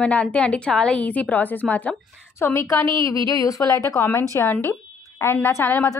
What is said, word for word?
అంతే అండి, చాలా ఈజీ ప్రాసెస్ మాత్రం. సో మీకు కానీ ఈ వీడియో యూస్ఫుల్ అయితే కామెంట్ చేయండి. అండ్ నా ఛానల్ మాత్రం